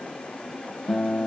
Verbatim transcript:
(no speech)